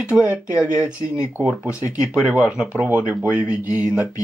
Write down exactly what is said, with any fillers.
Четвертий авіаційний корпус, який переважно проводив бойові дії на півдні